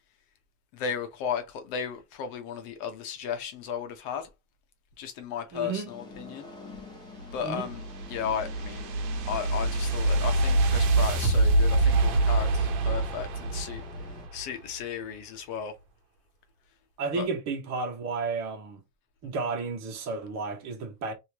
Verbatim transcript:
they were quite. They were probably one of the other suggestions I would have had, just in my personal mm-hmm. opinion. But mm-hmm. um, yeah, I, I mean, I, I just thought that I think Chris Pratt is so good. I think all the characters are perfect and suit suit the series as well. I think but, a big part of why um Guardians is so liked is the ba-